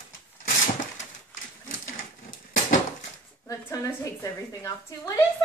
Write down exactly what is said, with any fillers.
Look, Tono takes everything off too. What is